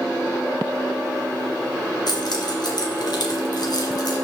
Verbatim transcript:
(no speech)